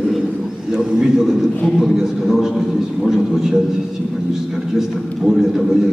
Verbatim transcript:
Я увидел этот купол, я сказал, что здесь может звучать симфонический оркестр. Более того, я